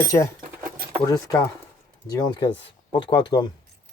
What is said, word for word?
Wiecie, użyska dziewiątkę z podkładką